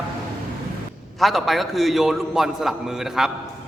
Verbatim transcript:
ท่าต่อไปก็คือโยนลูกบอลสลับมือนะครับ